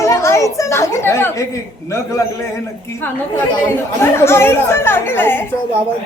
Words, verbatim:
नख लागले हे नक्की.